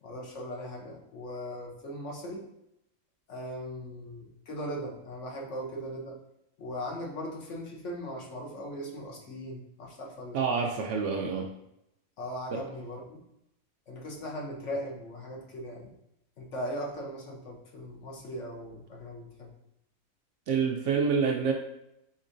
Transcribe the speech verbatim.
مقدرش اقول عليه حاجة. وفيلم مصري أم، كده رضا، انا بحب اوي كده رضا. وعندك برضو فيلم، في فيلم مش معروف اوي اسمه الاصليين، معرفش تعرفه ولا اه، لا. عارفه، حلو قوي، اه. اه لا، عجبني برضو، ان قصة ان احنا بنتراقب وحاجات كده يعني. انت ايه اكتر مثلا طب فيلم مصري او اجنبي بتحبه؟ الفيلم الاجنبي